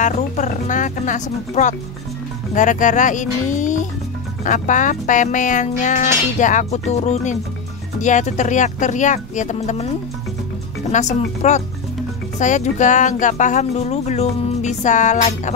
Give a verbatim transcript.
Baru pernah kena semprot gara-gara ini apa pemeannya tidak aku turunin. Dia itu teriak-teriak ya teman-teman, kena semprot. Saya juga nggak paham dulu, belum bisa lanjut